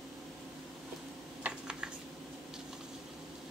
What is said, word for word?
(no speech)